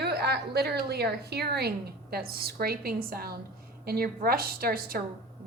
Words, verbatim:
You are, literally are hearing that scraping sound, and your brush starts to